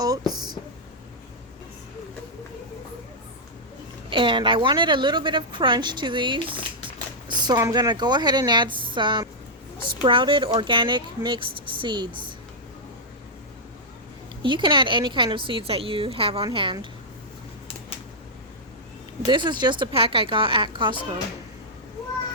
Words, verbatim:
oats. And I wanted a little bit of crunch to these, so I'm gonna go ahead and add some sprouted organic mixed seeds. You can add any kind of seeds that you have on hand. This is just a pack I got at Costco.